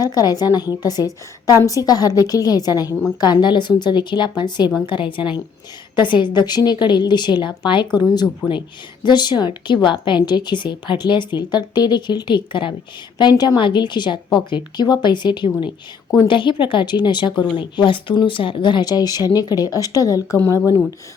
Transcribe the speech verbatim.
करायचा नाही, तसेच तामसिक आहार देखील घ्यायचा नाही. मग कांदा लसूणचं देखील आपण सेवन करायचं नाही. तसेच दक्षिणेकडील दिशेला पाय करून झोपू नये. जर शर्ट किंवा पॅन्टचे खिसे फाटले असतील तर ते देखील ठीक करावे. पॅन्टच्या मागील खिशात पॉकेट किंवा पैसे ठेवू नये. कोणत्याही प्रकारची नशा करू नये. वास्तूनुसार घराच्या ईशान्येकडे अष्टदल कमळ बनवून